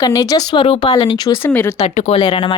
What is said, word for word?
యొక్క నిజ స్వరూపాలను చూసి మీరు తట్టుకోలేరన్నమాట.